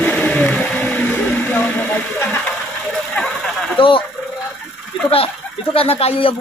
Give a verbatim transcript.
Itu itu kayak itu karena kayu yang